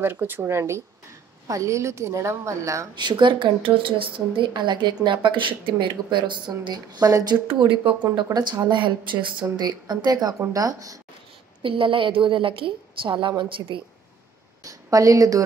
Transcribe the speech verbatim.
వరకు చూడండి. పల్లీలు తినడం వల్ల షుగర్ కంట్రోల్ చేస్తుంది, అలాగే జ్ఞాపక శక్తి మెరుగుపరుస్తుంది, మన జుట్టు ఊడిపోకుండా కూడా చాలా హెల్ప్ చేస్తుంది. అంతేకాకుండా పిల్లల ఎదుగుదలకి చాలా మంచిది. పల్లీలు